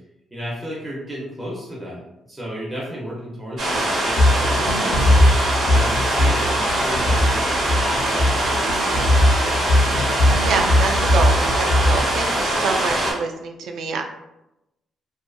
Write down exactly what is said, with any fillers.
You know, I feel like you're getting close to that. So you're definitely working towards it. I see it in how you're executing it. Yeah, that's the goal. That's the goal. Thank you so much for listening to me. I